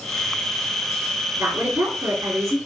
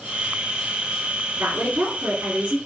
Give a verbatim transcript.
That would account for it, Irisi.